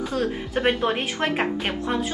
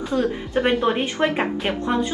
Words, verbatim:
คือจะเป็นตัวที่ช่วยกักเก็บความ